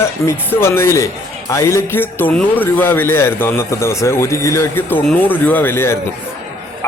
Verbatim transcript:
Mix വന്നതിലേ അയിലയ്ക്ക് തൊണ്ണൂറ് രൂപ വിലയായിരുന്നു അന്നത്തെ ദിവസം. ഒരു കിലോയ്ക്ക് തൊണ്ണൂറ് രൂപ വിലയായിരുന്നു.